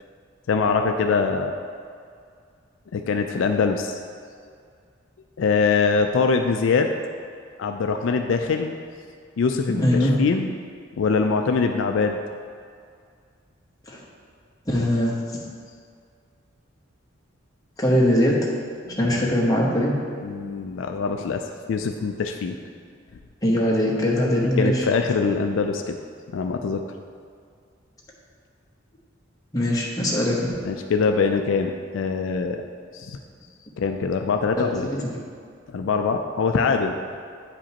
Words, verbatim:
زي معركة كده كانت في الأندلس. آه، طارق بن زياد، عبد الرحمن الداخل، يوسف بن ايوه. تاشفين، ولا المعتمد بن عباد؟ آه، طارق بن زياد، عشان أنا مش فاكر المعركة دي. مم، لا غلط للأسف، يوسف بن تاشفين. أيوة دي كده دي دي كانت في ماشي. آخر الأندلس كده على ما أتذكر. ماشي أسألك. ماشي كده بقينا كام؟ آه كام كده؟ أربعة تلاتة ولا إيه؟ أربعة أربعة، هو تعادل.